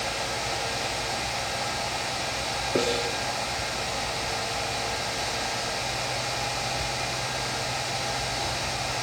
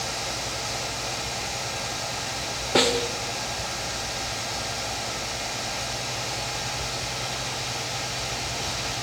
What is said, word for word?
(no speech)